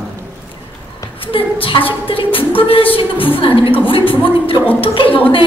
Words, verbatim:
근데 자식들이 궁금해할 수 있는 부분 아닙니까? 우리 부모님들이 어떻게 연애